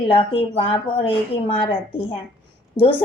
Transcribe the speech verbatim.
Lucky वहाँ पर एक ही माँ रहती है। दूसरा